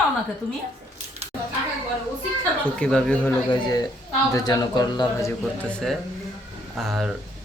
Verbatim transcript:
আমাকে তুমি খুকি ভাবি হলো যে যে জন্য করলা ভাজি করতেছে আর